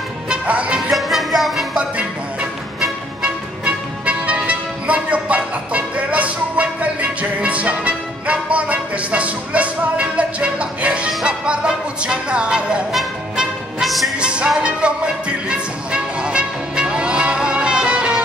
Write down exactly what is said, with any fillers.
Anche più gamba di me. Non mi ho parlato della sua intelligenza, una buona testa sulle spalle ce l'ha e sa farla funzionare, si sa come utilizzare.